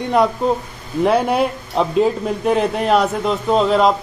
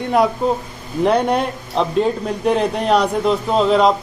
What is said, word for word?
आपको नए नए अपडेट मिलते रहते हैं यहाँ से दोस्तों। अगर आप